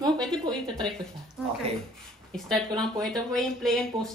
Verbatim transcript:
No, pwede po itatry ko siya. Okay. I-start ko lang po. Ito po yung play and post